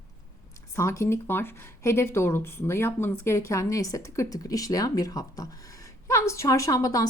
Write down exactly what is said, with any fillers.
Sakinlik var. Hedef doğrultusunda yapmanız gereken neyse tıkır tıkır işleyen bir hafta. Yalnız çarşambadan